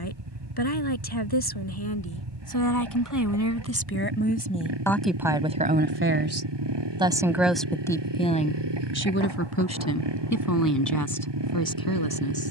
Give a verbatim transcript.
but I like to have this one handy so that I can play whenever the spirit moves me. Occupied with her own affairs, thus engrossed with deep feeling, she would have reproached him, if only in jest, for his carelessness.